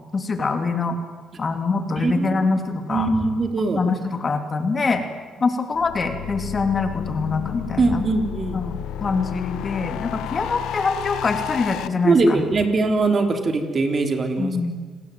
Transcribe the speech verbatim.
年が上の、あの、もっとベテランの人とか、他の人とかだったんで、まあ、そこまでプレッシャーになることもなくみたいな感じで、なんかピアノって発表会一人じゃないですか。そうですよね。ピアノはなんか一人っていうイメージがあります。うん